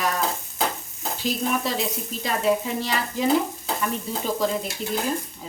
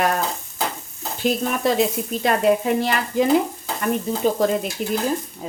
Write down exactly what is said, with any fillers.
ঠিক মতো রেসিপিটা দেখে নেওয়ার জন্যে আমি দুটো করে দেখিয়ে দিলাম।